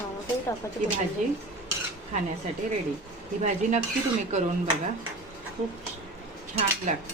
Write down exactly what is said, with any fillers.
ही भाजी खाण्यासाठी रेडी. ही भाजी नक्की तुम्ही करून बघा, खूप छान लागते.